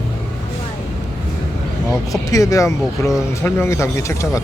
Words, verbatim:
어, 커피에 대한 뭐 그런 설명이 담긴 책자 같아요.